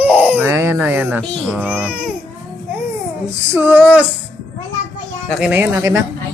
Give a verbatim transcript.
Ayan na, ayan na. Oh. Sus! Akin na yan, akin na.